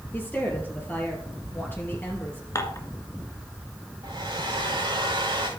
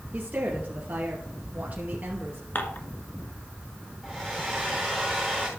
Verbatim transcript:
He stared into the fire, watching the embers.